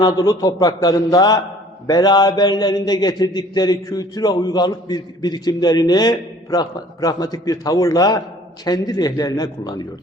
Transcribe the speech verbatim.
Anadolu topraklarında beraberlerinde getirdikleri kültür ve uygarlık birikimlerini pragmatik bir tavırla kendi lehlerine kullanıyor.